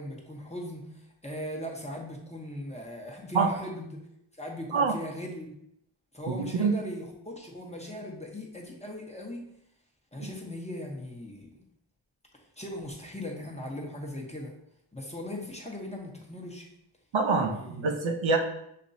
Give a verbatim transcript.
لما تكون حزن. آه لا ساعات بتكون آه فيها صح. حقد، ساعات بيكون اه. فيها غل. فهو مش هيقدر يخش جوه المشاعر الدقيقه دي قوي قوي. انا شايف ان هي يعني شبه مستحيله ان احنا نعلمه حاجه زي كده. بس والله مفيش حاجه بعيده عن التكنولوجي طبعا يعني. بس يا